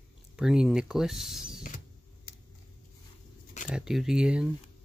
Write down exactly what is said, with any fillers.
Bernie Nicholas. That dude again.